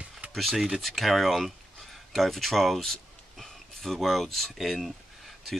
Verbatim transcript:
proceeded to carry on, go for trials for the Worlds in two